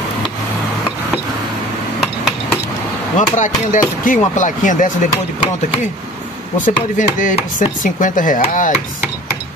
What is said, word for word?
Uma plaquinha dessa aqui, uma plaquinha dessa depois de pronto aqui, você pode vender aí por cento e cinquenta reais,